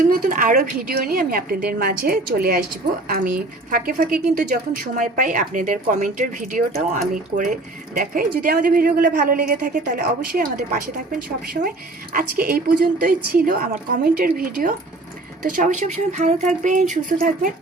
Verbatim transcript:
নতুন আরও ভিডিও নিয়ে আমি আপনাদের মাঝে চলে আসব। আমি ফাঁকে ফাঁকে কিন্তু যখন সময় পাই আপনাদের কমেন্টের ভিডিওটাও আমি করে দেখাই। যদি আমাদের ভিডিওগুলো ভালো লেগে থাকে তাহলে অবশ্যই আমাদের পাশে থাকবেন সবসময়। আজকে এই পর্যন্তই ছিল আমার কমেন্টের ভিডিও। তো সবাই সবসময় ভালো থাকবেন, সুস্থ থাকবেন।